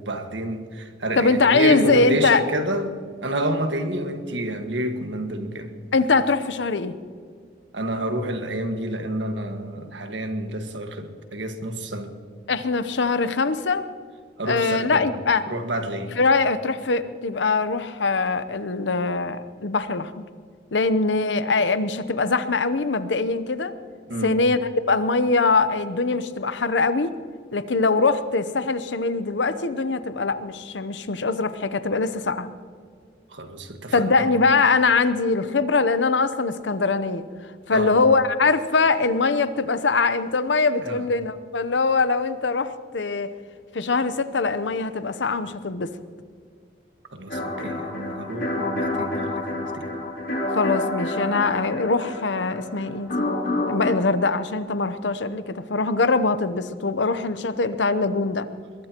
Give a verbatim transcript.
وبعدين طب انت هرقي عايز انت ريكومنديشن كده. انا هغمض عيني وانتي اعملي ريكومند مكان. انت هتروح في شهر ايه؟ انا هروح الايام دي لان انا حاليا لسه واخد اجازة نص سنة. احنا في شهر خمسة. اروح آه لا ساعتها، يبقى اروح بعد في العيد. رأيك تروح في يبقى روح آه ال- آه، البحر الأحمر، لأن آه، مش هتبقى زحمة قوي مبدئيا كده. امم ثانيا هتبقى المية الدنيا مش هتبقى حر قوي. لكن لو رحت الساحل الشمالي دلوقتي الدنيا هتبقى لا مش مش مش أظرف حاجة، هتبقى لسه ساقعة. خلاص صدقني اتفقنا. بقى انا عندي الخبره لان انا اصلا اسكندرانيه، فاللي هو اه عارفه الميه بتبقى ساقعه امتى، الميه بتقول اه لنا. فاللي هو لو انت رحت في شهر ستة لا الميه هتبقى ساقعه مش هتتبسط. خلاص اوكي، انا هروح وبعدين هقول لك عملت ايه. خلاص ماشي. انا روح اسمها ايه دي بقى الغردقه عشان انت ما رحتهاش قبل كده، فروح جرب وهتتبسط، وابقى روح الشاطئ بتاع اللاجون ده.